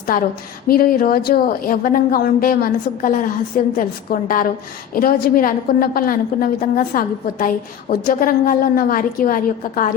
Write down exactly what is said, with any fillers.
వస్తారు. మీరు ఈరోజు యవ్వనంగా ఉండే మనసుకు గల రహస్యం తెలుసుకుంటారు. ఈరోజు మీరు అనుకున్న పనులు అనుకున్న విధంగా సాగిపోతాయి. ఉద్యోగ రంగాల్లో ఉన్న వారికి వారి యొక్క కార్య